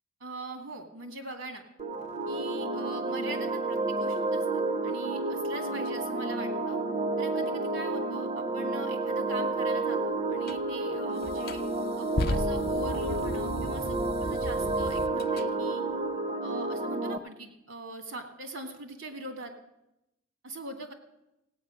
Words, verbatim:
अ, हो, म्हणजे बघा ना, की अ, मर्यादा तर प्रत्येक गोष्टीत असतात आणि असल्याच पाहिजे असं मला वाटतं. कारण कधी-कधी काय होतं, आपण अ, एखादं काम करायला जातो आणि ते अ, म्हणजे अ, खूप असं ओव्हरलोड म्हणा किंवा असं खूप असं जास्त एक म्हणता येईल, की अ, असं म्हणतो ना आपण, की अ, सा आपल्या संस्कृतीच्या विरोधात असं होतं का?